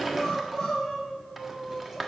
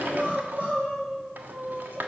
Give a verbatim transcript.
(no speech)